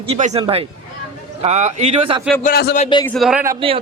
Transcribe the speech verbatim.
কি পাইছেন ভাই? ইউটিউবে সাবস্ক্রাইব করা আছে ভাই, পেয়ে গেছে ধরেন আপনি